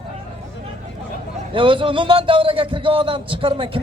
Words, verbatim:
E o'zi umuman davraga kirgan odam chiqarma.